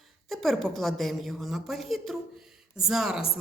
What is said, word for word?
Тепер покладемо його на палітру. Зараз